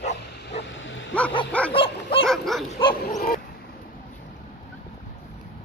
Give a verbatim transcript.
(no speech)